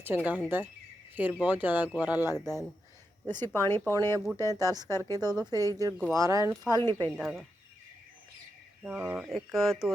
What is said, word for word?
ਚੰਗਾ ਹੁੰਦਾ, ਫਿਰ ਬਹੁਤ ਜ਼ਿਆਦਾ ਗਵਾਰਾ ਲੱਗਦਾ ਇਹਨੂੰ। ਅਸੀਂ ਪਾਣੀ ਪਾਉਣੇ ਆ ਬੂਟਿਆਂ ਤਰਸ ਕਰਕੇ ਤਾਂ ਉਦੋਂ ਫਿਰ ਜਿਹੜਾ ਗਵਾਰਾ ਇਹਨੂੰ ਫਲ ਨਹੀਂ ਪੈਂਦਾ ਗਾ। ਇੱਕ